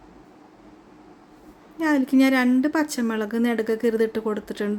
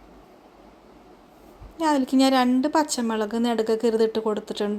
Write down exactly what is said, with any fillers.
അതിലേക്ക് ഞാൻ രണ്ട് പച്ചമുളക് നെടുകെ കീറിതിട്ട് കൊടുത്തിട്ടുണ്ട്.